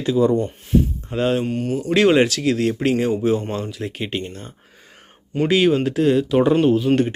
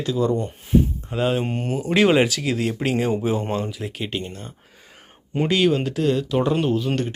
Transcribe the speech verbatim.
வீட்டுக்கு வருவோம். அதாவது முடி வளர்ச்சிக்கு இது எப்படிங்க உபயோகமாகும்னு சொல்லி கேட்டிங்கன்னா, முடி வந்துட்டு தொடர்ந்து உதிர்ந்துக்கிட்டே